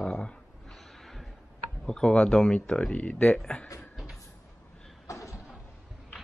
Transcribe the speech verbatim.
ここがドミトリーで、